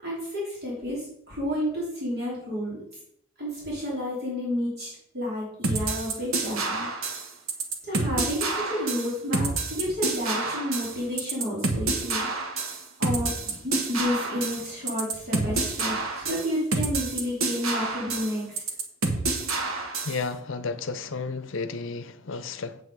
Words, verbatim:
And sixth step is grow into senior roles and specialize in a niche like A I or big data. So having such a roadmap gives a direction and motivation also you see. Or this is short step by step so you can easily gain what to do next. Yeah, uh, that's a sound very uh, structured